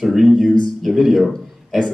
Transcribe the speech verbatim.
to reuse your video.